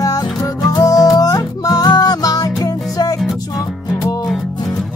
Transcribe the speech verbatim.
Out the door, my mind can take control.